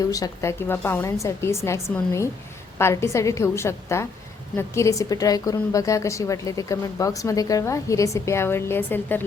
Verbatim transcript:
ठेवू शकता किंवा पाहुण्यांसाठी स्नॅक्स म्हणूनही पार्टीसाठी ठेवू शकता। नक्की रेसिपी ट्राय करून बघा, कशी वाटली ते कमेंट बॉक्समध्ये कळवा। ही रेसिपी आवडली असेल तर